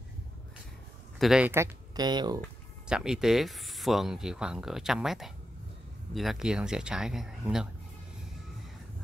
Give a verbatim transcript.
Từ đây cách cái trạm y tế phường chỉ khoảng cỡ trăm mét này. Đi ra kia xong rẽ trái cái nơi.